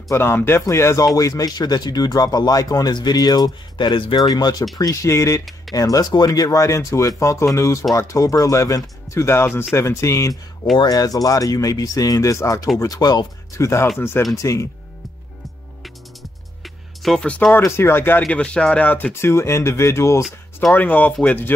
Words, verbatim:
But um, definitely, as always, make sure that you do drop a like on this video. That is very much appreciated. And let's go ahead and get right into it. Funko news for October eleventh, two thousand seventeen, or as a lot of you may be seeing this, October twelfth, two thousand seventeen. So for starters here, I got to give a shout out to two individuals, starting off with